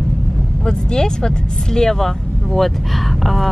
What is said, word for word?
Вот здесь вот слева, вот,